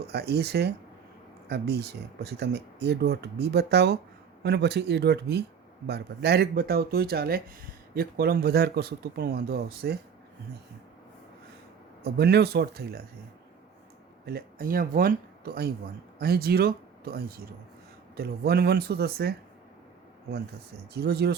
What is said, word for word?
આ એ છે, આ બી છે, પછી તમે એ ડોટ બી બતાવો અને પછી એ ડોટ બી બાર પર ડાયરેક્ટ બતાવો તોય ચાલે, એક કોલમ વધારે કરશો તો પણ વાંધો આવશે નહીં. બંને શોર્ટ થયેલા છે એટલે અહીંયા વન તો અહીં વન, અહીં જીરો તો અહીં જીરો. ચલો વન વન શું થશે? વન થશે. Zero zero